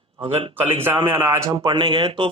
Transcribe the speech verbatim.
अगर कल एग्जाम है और आज हम पढ़ने गए तो